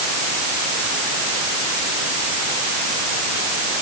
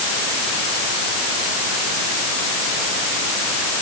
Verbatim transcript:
(no speech)